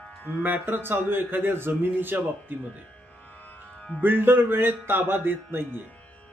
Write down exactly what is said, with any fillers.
matter चालू एखाद्या जमिनीच्या बाबतीमध्ये, बिल्डर वेळेत ताबा देत नाहीये,